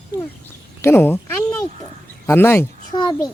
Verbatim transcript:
কেন? আর নাই তো। আর নাই? সবে।